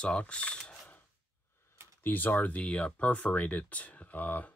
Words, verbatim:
socks. These are the uh, perforated uh,